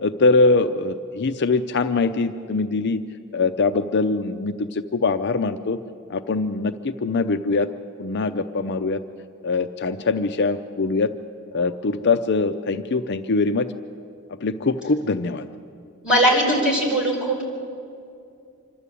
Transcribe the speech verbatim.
अ, तर अ, ही सगळी छान माहिती तुम्ही दिली अ, त्याबद्दल मी तुमचे खूप आभार मानतो. आपण नक्की पुन्हा भेटूयात, पुन्हा गप्पा मारूयात. अ, छान-छान विषयावर बोलूयात. अ, तूर्तास अ, thank you, thank you very much. आपले खूप खूप धन्यवाद. मलाही तुमच्याशी बोलून खूप